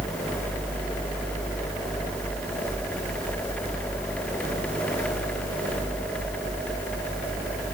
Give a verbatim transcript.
(no speech)